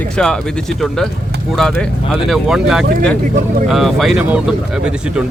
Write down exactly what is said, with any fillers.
ശിക്ഷ വിധിച്ചിട്ടുണ്ട്. കൂടാതെ അതിന് വൺ ലാഖിൻ്റെ ഫൈൻ എമൗണ്ടും വിധിച്ചിട്ടുണ്ട്.